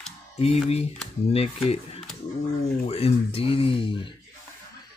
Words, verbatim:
Evie, Nickett, ooh, Ndidi.